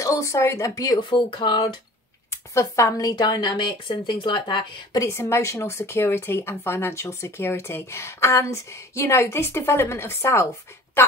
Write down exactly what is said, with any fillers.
Also a beautiful card for family dynamics and things like that, but it's emotional security and financial security. And, you know, this development of self,